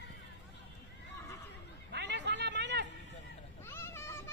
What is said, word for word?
minus वाला minus